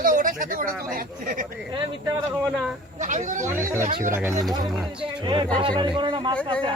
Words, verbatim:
মিথ্যা কথা কব না।